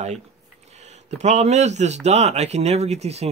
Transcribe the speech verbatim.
The problem is this dot, I can never get these things